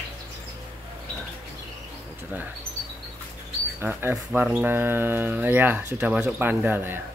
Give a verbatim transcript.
Nah, A F warna ya sudah masuk panda lah ya.